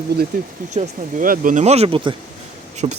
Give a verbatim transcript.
Буде йти в такий час на бювет, бо не може бути, щоб